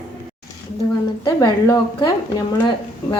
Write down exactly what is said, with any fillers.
ഇത് വന്നിട്ട് വെള്ളമൊക്കെ നമ്മൾ